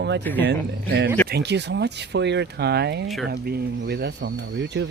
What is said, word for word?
So much again, and thank you so much for your time, sure. uh, being with us on our YouTube